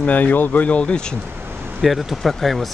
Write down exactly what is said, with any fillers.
Yani yol böyle olduğu için bir yerde toprak kayması